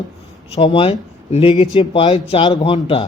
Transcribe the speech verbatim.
সময় লেগেছে প্রায় চার ঘন্টা।